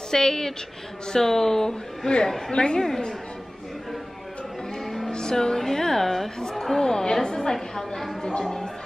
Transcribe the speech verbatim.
Sage. So right here. So yeah, this is cool. Yeah, this is like hella indigenous.